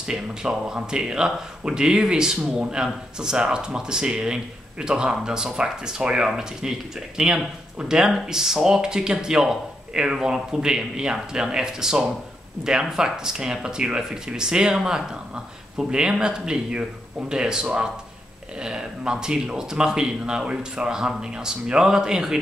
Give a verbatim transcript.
systemen klarar att hantera. Och det är ju i viss mån en så att säga, automatisering utav handeln som faktiskt har att göra med teknikutvecklingen. Och den i sak tycker inte jag är vara något problem egentligen, eftersom den faktiskt kan hjälpa till att effektivisera marknaderna. Problemet blir ju om det är så att eh, man tillåter maskinerna att utföra handlingar som gör att enskilda